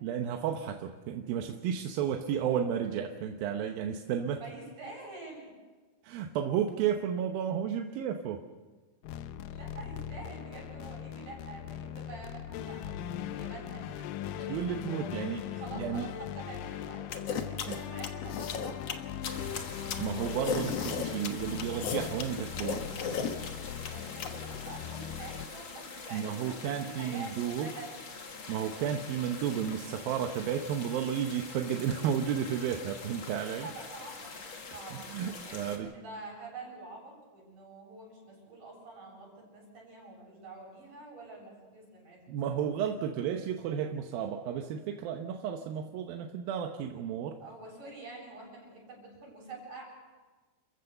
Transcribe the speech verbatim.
لانها فضحته، انت ما شفتيش شو سوت فيه اول ما رجع، فهمتي علي؟ يعني استلمته. ما يستاهل. طب هو بكيفه الموضوع، هو مش بكيفه. لا يستاهل بجد، هو ايه؟ لا تبقى شو اللي تموت يعني؟ يعني ما هو برضه اللي بدي ارجعها وين بس ما هو كان في مندوب، ما هو كان في مندوب من السفارة تبعتهم بضلوا يجي يتفقد انها موجودة في بيتها، فهمت علي؟ ده هبل وعبط، وانه هو مش مسؤول اصلا عن غلطة ناس تانية، هو ملوش دعوة بيها ولا المفروض يظلم عيلته. ما هو غلطته ليش يدخل هيك مسابقة؟ بس الفكرة انه خلص المفروض انه تدارك هي الامور. هو سوري يعني، هو احنا من امتى بندخل مسابقة